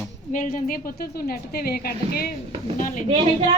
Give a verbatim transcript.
ਮਿਲ ਜਾਂਦੀ ਹੈ ਪੁੱਤ, ਤੂੰ ਨੈਟ ਤੇ ਵੇਖ ਕੱਢ ਕੇ ਬਣਾ ਲੈਂਦੀ।